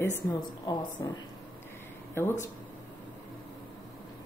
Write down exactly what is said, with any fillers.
It smells awesome. It looks